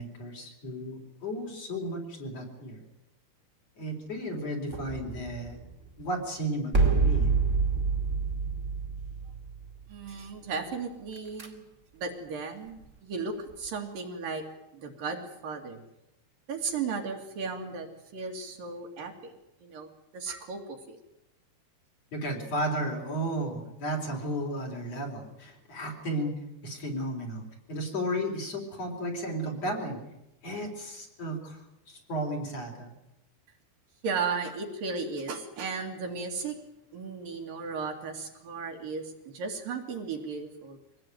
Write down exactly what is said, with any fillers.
thinkers who go so much to that year. It really redefined the what cinema could be. Mm, definitely. But then you look at something like The Godfather. That's another film that feels so epic, you know, the scope of it. The Godfather, oh, that's a whole other level. The acting is phenomenal, and the story is so complex and compelling. It's a sprawling saga. Yeah, it really is. And the music, Nino Rota's score is just hauntingly beautiful.